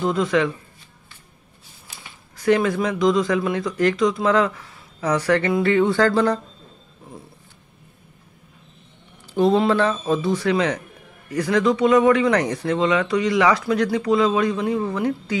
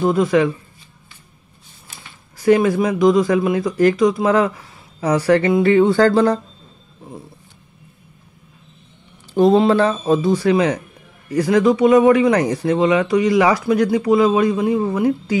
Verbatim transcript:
दो दो cell, same इसमें दो दो सेल बनी, तो एक तो तुम्हारा सेकेंडरी वो साइड बना, ओवम बना, और दूसरे में इसने दो पोलर बॉडी बनाई, इसने बोला तो ये लास्ट में जितनी पोलर बॉडी बनी वो बनी तीन।